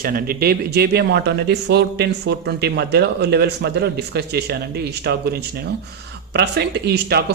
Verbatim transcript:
అండి. JBM auto అనేది four ten four twenty మధ్యలో లెవెల్స్ మధ్యలో డిస్కస్ చేశానండి ఈ స్టాక్ గురించి. నేను ప్రజెంట్ ఈ స్టాక్